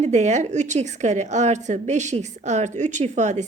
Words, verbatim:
değer üç x kare artı beş x artı üç ifadesi